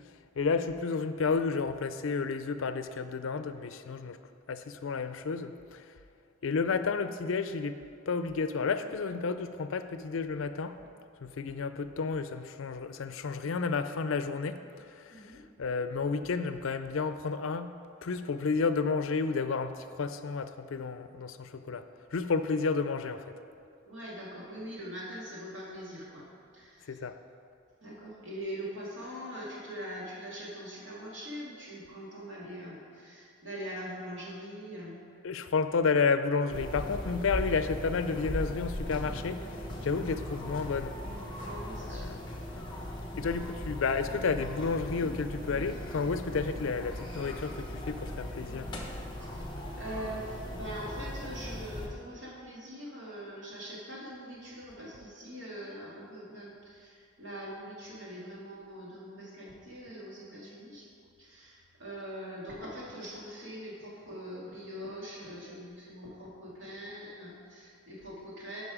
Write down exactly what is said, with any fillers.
Et là, je suis plus dans une période où j'ai remplacé les œufs par de l'escalope de dinde, mais sinon, je mange assez souvent la même chose. Et le matin, le petit-déj, il n'est pas obligatoire. Là, je suis plus dans une période où je ne prends pas de petit-déj le matin. Ça me fait gagner un peu de temps et ça, me change, ça ne change rien à ma fin de la journée. Euh, mais en week-end, j'aime quand même bien en prendre un, plus pour le plaisir de manger ou d'avoir un petit croissant à tremper dans, dans son chocolat. Juste pour le plaisir de manger, en fait. Ouais, d'accord. Oui, le matin, c'est repas plaisir, quoi. C'est ça. D'accord. Et le croissant, tu te la, tu l'achètes au supermarché ou tu prends le temps d'aller, euh, d'aller à la boulangerie euh... Je prends le temps d'aller à la boulangerie. Par contre, mon père, lui, il achète pas mal de viennoiseries en supermarché. J'avoue que je les trouve moins bonnes. Et toi, du coup, tu, bah, est-ce que tu as des boulangeries auxquelles tu peux aller? Enfin, où est-ce que tu achètes la, la petite nourriture que tu fais pour te faire plaisir? euh, bah, En fait, je, pour me faire plaisir, euh, j'achète pas de nourriture parce qu'ici, euh, la nourriture, elle est vraiment de mauvaise qualité euh, aux États-Unis. Euh, donc, en fait, je me fais mes propres brioches, je me fais mon propre pain, euh, mes propres crêpes.